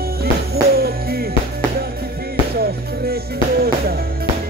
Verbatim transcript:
Gli fuochi, tanti piccios, tre cosa.